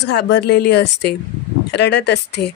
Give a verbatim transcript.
घाबरलेली असते, रडत असते.